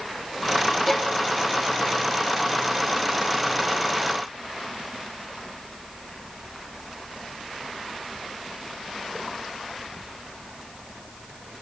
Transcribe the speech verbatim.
(no speech)